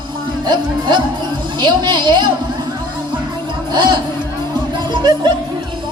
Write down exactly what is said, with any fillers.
เอ๊บเอ๊บเอวแม่เอวเออ